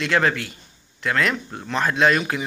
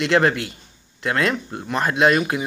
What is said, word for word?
الإجابة بي. تمام، واحد لا يمكن